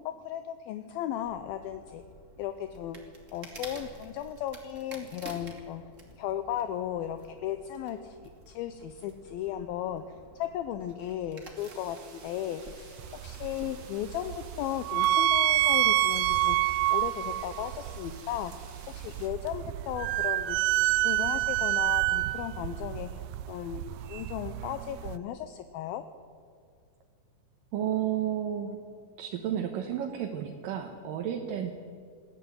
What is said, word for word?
어 그래도 괜찮아 라든지 이렇게 좀 어, 좋은 긍정적인 이런 어, 결과로 이렇게 맺음을 지을 수 있을지 한번 살펴보는 게 좋을 것 같은데, 혹시 예전부터 좀 친구 사이로 지낸 지 좀 오래되셨다고 하셨으니까 혹시 예전부터 그런 비교를 하시거나 좀 그런 감정에 좀 종종 빠지곤 하셨을까요? 어, 지금 이렇게 생각해 보니까 어릴 땐